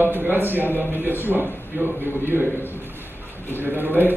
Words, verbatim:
Grazie alla mediazione, io devo dire che il segretario Letta